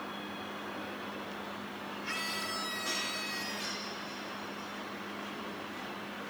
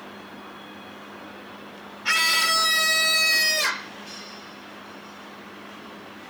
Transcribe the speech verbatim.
(no speech)